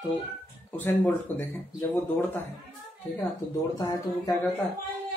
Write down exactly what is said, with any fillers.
तो Usain bolt को देखें, जब वो दौड़ता है, ठीक है ना, तो दौड़ता है तो वो क्या करता है,